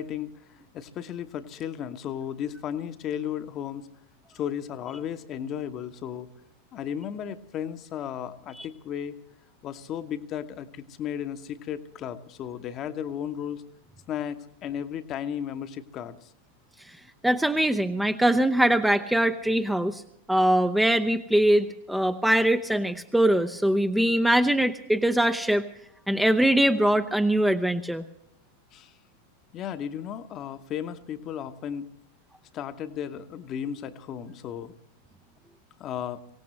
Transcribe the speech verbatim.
especially for children. So these funny childhood homes stories are always enjoyable. So I remember a friend's uh, attic way was so big that uh, kids made in a secret club. So they had their own rules, snacks, and every tiny membership cards. That's amazing. My cousin had a backyard tree house uh, where we played uh, pirates and explorers. So we, we imagine it, it is our ship, and every day brought a new adventure. Yeah, did you know uh, famous people often started their uh, dreams at home? So uh,